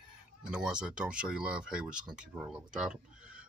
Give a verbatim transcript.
And the ones that don't show you love, hey, we're just going to keep it rolling without them.